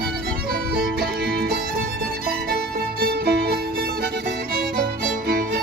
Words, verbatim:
(no speech)